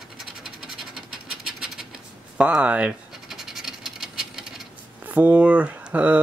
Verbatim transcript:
five, four, uh,